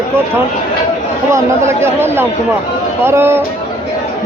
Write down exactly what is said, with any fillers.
ਦੇਖੋ ਥਣ ਹਵਾਨਾ ਦਾ ਲੱਗਿਆ ਹੋਣਾ ਲੰਕਵਾ ਪਰ